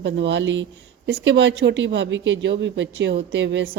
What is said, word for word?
बंधवा ली। इसके बाद छोटी भाभी के जो भी बच्चे होते वे